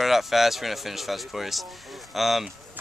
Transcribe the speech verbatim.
Started out fast, we're going to finish fast, of course. Um,